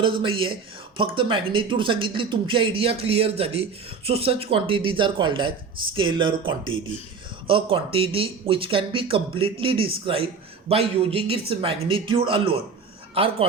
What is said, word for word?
गरज नाही आहे, फक्त मॅग्निट्यूड सांगितली, तुमची आयडिया क्लिअर झाली. So such quantities R called as scalar quantity. A quantity which can be completely describe by using its magnitude alone R called